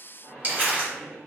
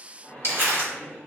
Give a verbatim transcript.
(no speech)